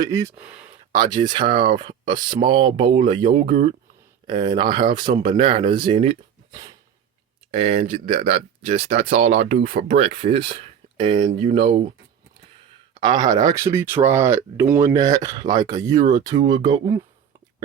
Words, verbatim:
I just have a small bowl of yogurt and I have some bananas in it. And that, that just, that's all I do for breakfast. And, you know, I had actually tried doing that like a year or two ago.